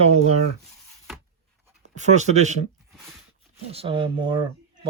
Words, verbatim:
color, first edition. It's a more